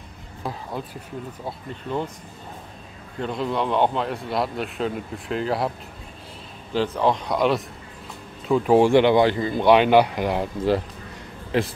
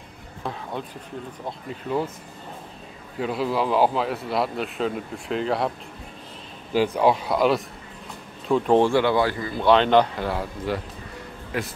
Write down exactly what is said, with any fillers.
Allzu viel ist auch nicht los. Hier drüben haben wir auch mal essen, da hatten wir ein schönes Buffet gehabt. Da ist auch alles Totose, da war ich mit dem Rainer, da hatten sie